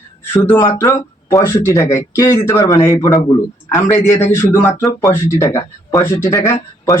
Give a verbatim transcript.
শুধুমাত্র পঁয়ষট্টি টাকায়। কেউ দিতে পারবে না এই প্রোডাক্টগুলো, আমরাই দিয়ে থাকি শুধুমাত্র পঁয়ষট্টি টাকা। পঁয়ষট্টি টাকা